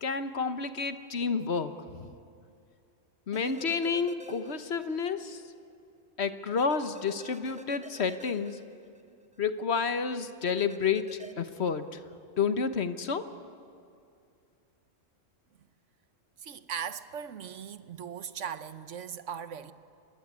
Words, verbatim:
can complicate teamwork. Maintaining cohesiveness across distributed settings requires deliberate effort. Don't you think so? See, as per me, those challenges are very